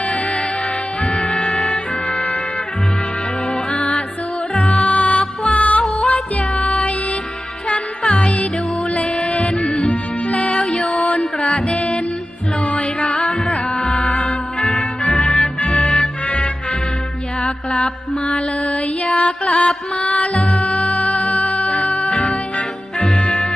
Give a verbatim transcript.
กลับมาเลยอย่ากลับมาเลย